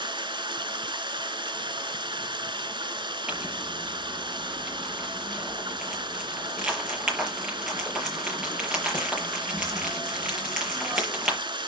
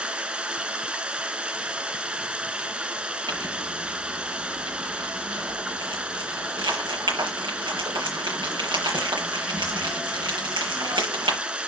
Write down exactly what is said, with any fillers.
(no speech)